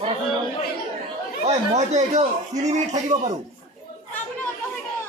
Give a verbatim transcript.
মই এইটো তিনি মিনিট থাকিব পাৰোঁ।